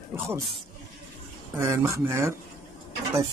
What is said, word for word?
الخبز المخمار